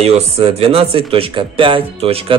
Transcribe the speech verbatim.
ай о эс двенадцать точка пять точка